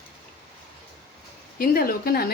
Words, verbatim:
இந்த அளவுக்கு நான்